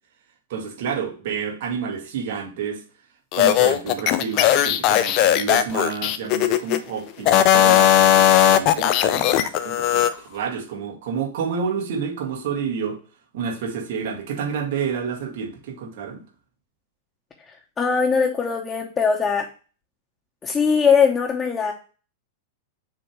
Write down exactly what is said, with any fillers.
Entonces, claro, ver animales gigantes, como por ejemplo reptiles, más, llamémoslo como óptimos, rayos, ¿cómo, cómo, cómo evolucionó y cómo sobrevivió una especie así de grande? ¿Qué tan grande era la serpiente que encontraron? Ay, no recuerdo bien, pero o sea, sí era enorme la